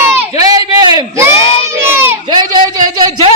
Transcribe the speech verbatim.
జై భీమ్ జై భీమ్ జై జై జై జై జై